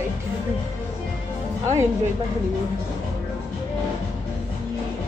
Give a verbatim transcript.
I enjoyed my honeymoon.